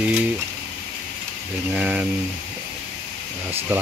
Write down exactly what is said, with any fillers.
dengan setelah